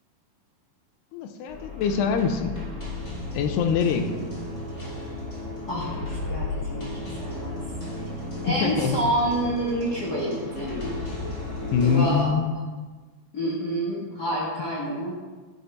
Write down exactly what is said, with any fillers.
Bunda seyahat etmeyi sever misin? En son nereye gittin? Ah, seyahat etmeyi kim sevmez? En son Küba'ya gittim. Küba, Hımm. hı hı, harikaydı.